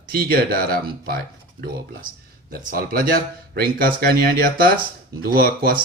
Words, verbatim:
tiga darab empat, dua belas. That's all pelajar. Ringkaskan yang di atas, dua kuasa